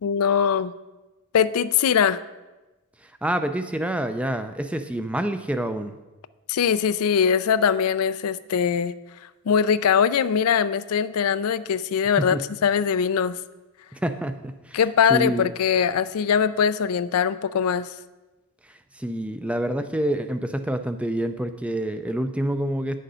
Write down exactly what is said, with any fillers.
No. Petit Sira. Ah, Petit Sirá, ya, ese sí, más ligero aún. Sí, sí, sí, esa también es este muy rica. Oye, mira, me estoy enterando de que sí, de verdad sí sabes de vinos. Qué padre, Sí, porque así ya me puedes orientar un poco más. sí, la verdad es que empezaste bastante bien porque el último como que